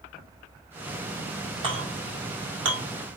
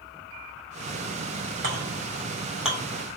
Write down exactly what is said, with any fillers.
(no speech)